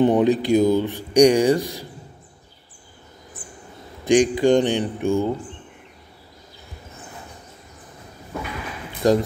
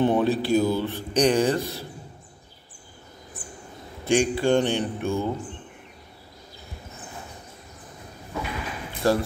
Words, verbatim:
molecules is taken into